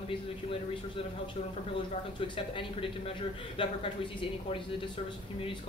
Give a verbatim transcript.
the basis of accumulated resources that have helped children from privileged backgrounds to accept any predictive measure that perpetuates these inequalities to the disservice of communities